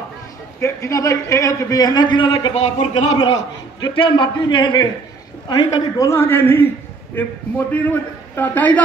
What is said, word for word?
जिन्हों का वेख लें जिन्हों का गुरदासपुर जिला मेरा जिथे मर्जी वेख ले अं कभी बोलांगे नहीं मोदी चाहिए